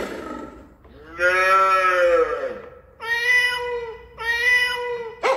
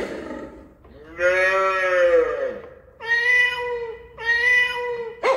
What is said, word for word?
(no speech)